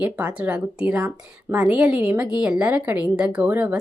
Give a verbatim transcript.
ಪಾತ್ರರಾಗುತ್ತೀರಾ. ಮನೆಯಲ್ಲಿ ನಿಮಗೆ ಎಲ್ಲರ ಕಡೆಯಿಂದ ಗೌರವ